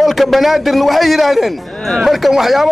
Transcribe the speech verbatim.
gobolka Banaadir waxay yiraahdeen markan waxyaabo